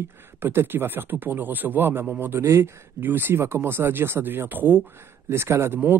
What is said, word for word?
Peut-être qu'il va faire tout pour nous recevoir, mais à un moment donné, lui aussi va commencer à dire ça devient trop. L'escalade monte.